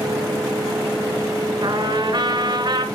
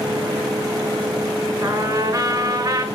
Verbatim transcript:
(no speech)